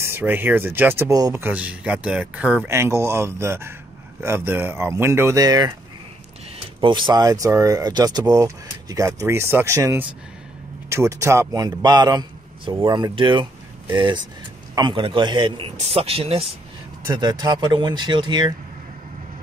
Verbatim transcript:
right here is adjustable because you got the curve angle of the of the um, window there. Both sides are adjustable. You got three suctions, two at the top, one at the bottom. So what I'm gonna do is I'm gonna go ahead and suction this to the top of the windshield here.